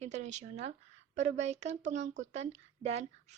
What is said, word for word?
internasional, perbaikan pengangkutan, dan